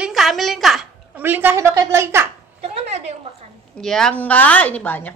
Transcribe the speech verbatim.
Ambilin kak, ambilin kak, ambilin kak sendok lagi kak. Jangan ada yang makan. Ya enggak, ini banyak.